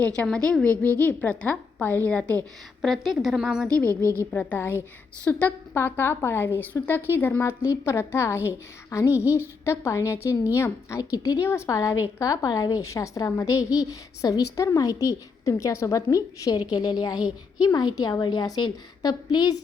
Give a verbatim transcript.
याच्यामध्ये वेगवेगळी प्रथा पाळली जाते. प्रत्येक धर्मामध्ये वेगवेगळी प्रथा आहे. सुतक पा का पाळावे? सुतक ही धर्मातली प्रथा आहे आणि ही सुतक पाळण्याचे नियम आणि किती दिवस पाळावे, का पाळावे, शास्त्रामध्ये ही सविस्तर माहिती तुमच्यासोबत मी शेअर केलेली आहे. ही माहिती आवडली असेल तर प्लीज